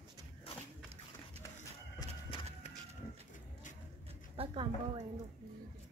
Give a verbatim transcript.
Bắt con bố em luôn.